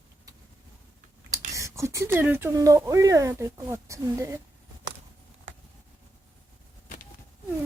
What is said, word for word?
거치대를 좀 더 올려야 될 것 같은데.